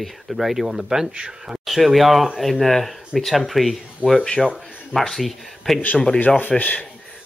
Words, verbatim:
the radio on the bench. And so here we are in uh, my temporary workshop. I'm actually pinching somebody's office